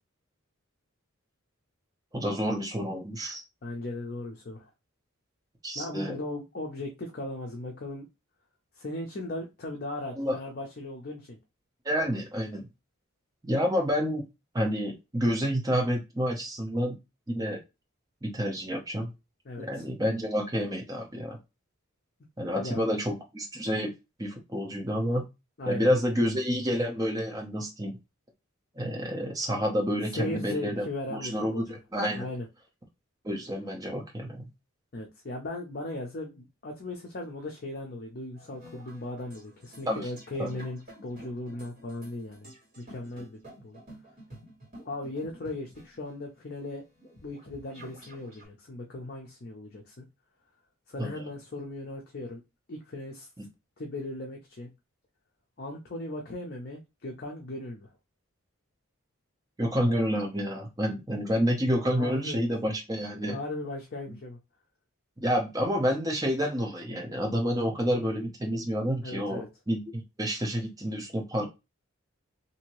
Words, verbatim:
Bu da zor bir soru olmuş. Bence de zor bir soru. İkisi Ben de burada ob- objektif kalamazım. Bakalım senin için de tabii daha rahat. Allah, Fenerbahçeli olduğun için. yani aynen. Ya ama ben hani göze hitap etme açısından yine bir tercih yapacağım. Evet. Yani bence Vakayeme'ydi abi ya. Hani Atiba Ya da çok üst düzey bir futbolcuydu ama ya aynen. biraz da göze iyi gelen böyle hani nasıl diyeyim eee, sahada böyle Seyir kendi belli eden zevki veren bir futbolcular olur ya. futbolcu. Aynen. Aynen. O yüzden bence Vakayeme. Evet. Ya ben bana gelse Atiba'yı seçerdim. O da şeyden dolayı. Duygusal kurduğum bağdan dolayı. Kesinlikle Tabii, tabii. Vakayeme'nin futbolculuğundan falan değil yani. Mükemmel bir futbol. Abi yeni tura geçtik. Şu anda finale bu ikiliden birisini yollayacaksın. Bakalım hangisini yollayacaksın. Sana hemen Tabii. sorumu yöneltiyorum. İlk finalisti belirlemek için Anthony Vakayeme mi, Gökhan Gönül mü? Gökhan Gönül abi ya. Ben yani bendeki Gökhan Gönül Harbi, şeyi de başka yani. harbi başkaymış ama. Ya ama ben de şeyden dolayı yani adam hani o kadar böyle bir temiz bir adam ki Evet, o evet. bir Beşiktaş'a gittiğinde üstüne par